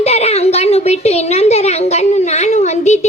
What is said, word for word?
ಒಂದರ ಅಂಗನ್ನು ಬಿಟ್ಟು ಇನ್ನೊಂದರ ಅಂಗನ್ನು ನಾನು ಹೊಂದಿದ್ದೆ